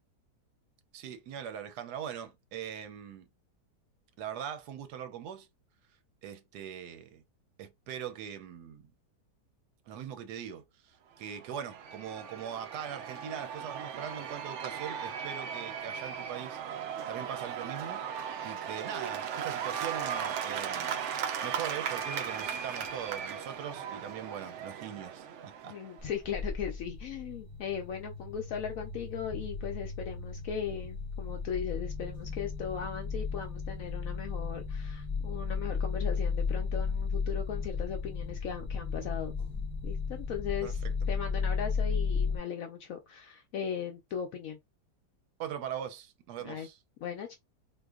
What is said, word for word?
Sí, ni hablar, Alejandra. Bueno, em, la verdad fue un gusto hablar con vos. Este, espero que, em, lo mismo que te digo, que, que bueno, como, como acá en Argentina las cosas van mejorando en cuanto a educación, espero que, que allá en tu país también pase lo mismo y que nada, esta situación eh, mejore porque es lo que necesitamos todos, nosotros y también, bueno, los niños. Mm, sí, claro que sí. Eh, bueno, fue un gusto hablar contigo y pues esperemos que, como tú dices, esperemos que esto avance y podamos tener una mejor, una mejor conversación de pronto en un futuro con ciertas opiniones que han, que han pasado. ¿Listo? Entonces, Perfecto. te mando un abrazo y me alegra mucho eh, tu opinión. Otro para vos, nos Ay, vemos. bueno,